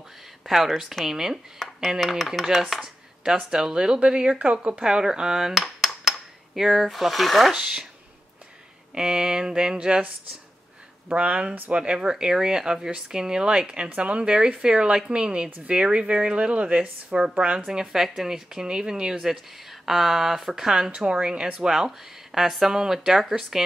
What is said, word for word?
powders came in. And then you can just dust a little bit of your cocoa powder on your fluffy brush. And then just bronze whatever area of your skin you like. And someone very fair like me needs very, very little of this for a bronzing effect, and you can even use it uh, for contouring as well. Uh, someone with darker skin